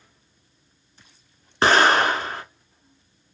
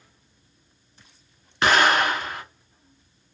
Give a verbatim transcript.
(no speech)